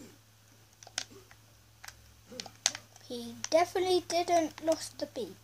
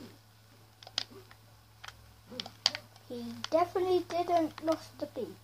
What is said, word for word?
He definitely didn't lost the beat.